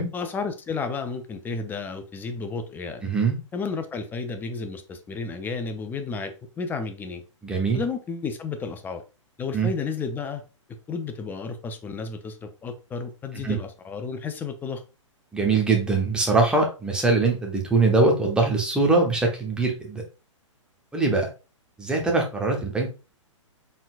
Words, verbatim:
وأسعار السلع بقى ممكن تهدى أو تزيد ببطء يعني. اهم، كمان رفع الفايدة بيجذب مستثمرين أجانب وبيدمع وبيدعم الجنيه، وده جميل، ممكن يثبت الأسعار. لو إمم، الفايدة نزلت بقى القروض بتبقى أرخص والناس بتصرف أكتر فتزيد اهم. الأسعار ونحس بالتضخم. جميل جدًا. بصراحة المثال اللي أنت اديتهوني دوّة وضّح لي الصورة بشكل كبير جدًا. قُل لي بقى، إزاي أتابع قرارات البنك